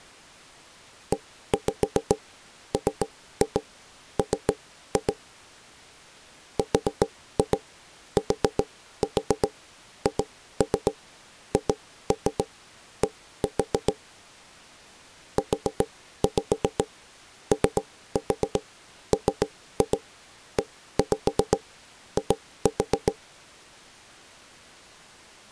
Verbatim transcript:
(no speech)